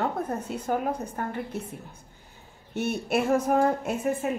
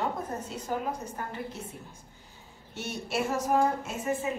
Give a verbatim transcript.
No, pues así solos están riquísimos. Y esos son, ese es el